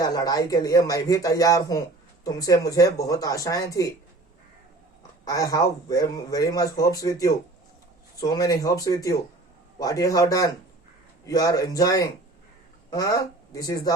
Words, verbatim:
लड़ाई के लिए मैं भी तैयार हूँ। तुमसे मुझे बहुत आशाएं थी। I have very, very much hopes with you. So many hopes with you. What you have done? You are enjoying. Huh? This is the